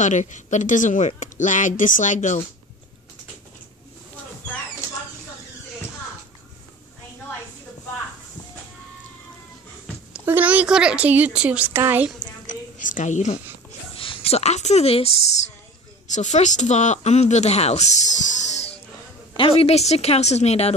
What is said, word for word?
Cutter, but it doesn't work. Lag, this lag though. We're gonna record it to YouTube, Sky. Sky, you don't. So after this, so first of all, I'm gonna build a house. Every basic house is made out of